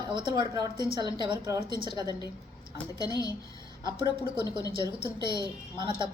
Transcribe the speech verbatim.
అవతల వాడు ప్రవర్తించాలంటే ఎవరు ప్రవర్తించరు కదండి. అందుకని అప్పుడప్పుడు కొన్ని కొన్ని జరుగుతుంటే మన తప్పు